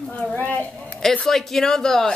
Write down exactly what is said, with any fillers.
All right. It's like, you know, the